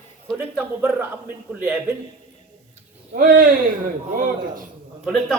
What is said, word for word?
خلقت مبرأ من كل عيب خلقت